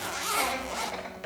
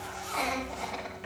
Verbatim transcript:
(no speech)